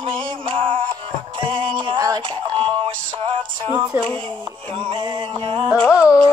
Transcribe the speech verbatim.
I like that one. Me too. Oh.